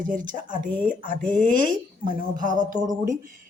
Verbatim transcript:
വിചാരിച്ച അതേ അതേ മനോഭാവത്തോടു കൂടി